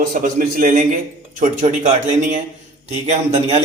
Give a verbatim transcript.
वो सब्ज मिर्च ले लेंगे, छोटी छोटी काट लेनी है। ठीक है, हम धनिया